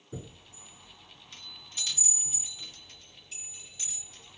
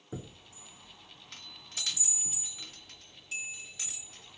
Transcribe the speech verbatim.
(no speech)